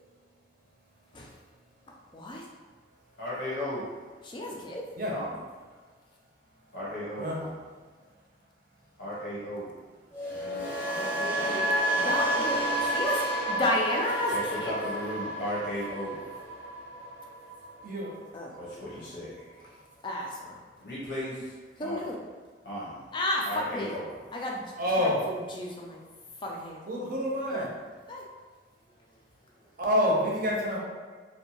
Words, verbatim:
What? Are they old? She has kids? Yeah. Are they old? Yeah. Are they old? Diana? Yes, what's up in the room? Are they old? You. Oh. That's what you say. Ask. Replays. Who knew? On. Ah, fuck me. I got oh. juice on my fucking hand. Who, who am I? Hey. Oh, if you guys know.